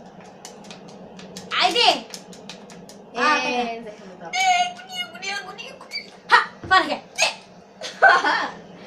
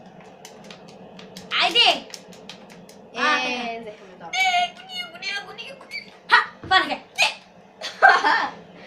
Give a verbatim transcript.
Haydi. Eee.